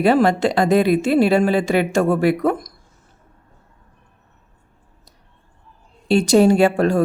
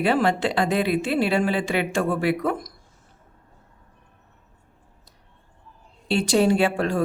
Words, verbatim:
ಈಗ ಮತ್ತೆ ಅದೇ ರೀತಿ ನೀಡಲ್ ಮೇಲೆ ಥ್ರೆಡ್ ತಗೋಬೇಕು. ಈ ಚೈನ್ ಗ್ಯಾಪಲ್ಲಿ ಹೋಗಿ